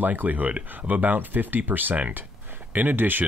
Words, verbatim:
likelihood of about fifty percent. In addition,